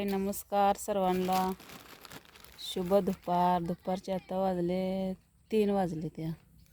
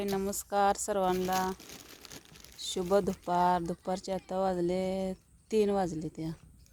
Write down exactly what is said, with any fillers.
नमस्कार सर्वांना, शुभ दुपार. दुपारचे आता वाजले तीन वाजले त्या